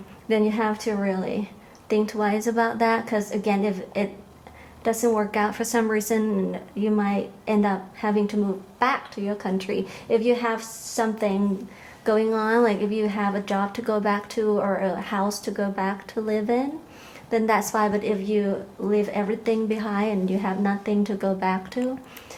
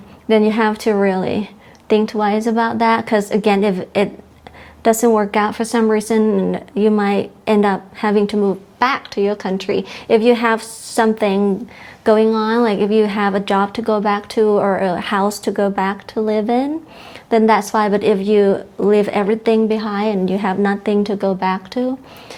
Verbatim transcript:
then you have to really think twice about that, because again, if it doesn't work out for some reason, you might end up having to move back to your country. If you have something going on, like if you have a job to go back to or a house to go back to live in, then that's fine. But if you leave everything behind and you have nothing to go back to,